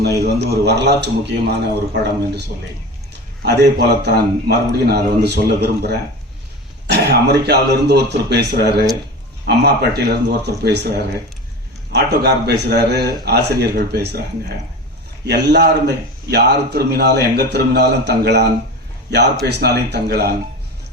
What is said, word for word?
இது வந்து ஒரு வரலாற்று முக்கியமான ஒரு படம் என்று சொல்லி, அதே போலத்தான் மறுபடியும் நான் அதை வந்து சொல்ல விரும்புகிறேன். அமெரிக்காவிலிருந்து ஒருத்தர் பேசுகிறாரு, அம்மாப்பேட்டையிலேருந்து ஒருத்தர் பேசுகிறாரு, ஆட்டோக்கார் பேசுகிறாரு, ஆசிரியர்கள் பேசுகிறாங்க. எல்லாருமே யார் திரும்பினாலும் எங்கே திரும்பினாலும் தங்களான், யார் பேசினாலும் தங்களான்.